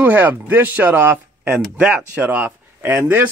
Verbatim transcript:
You have this shut off and that shut off, and this